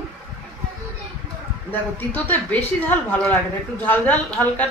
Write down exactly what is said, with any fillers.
দেখো তিতোতে বেশি ঝাল ভালো লাগে না, একটু ঝাল ঝাল হালকা